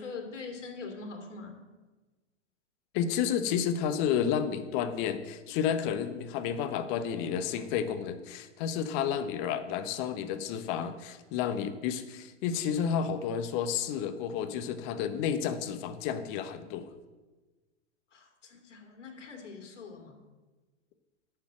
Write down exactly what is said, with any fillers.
就对身体有什么好处吗？诶，就是其实它是让你锻炼，虽然可能它没办法锻炼你的心肺功能，但是它让你燃燃烧你的脂肪，让你，比如说，因为其实它好多人说试了过后，就是它的内脏脂肪降低了很多。真的假的？那看起来也瘦了吗？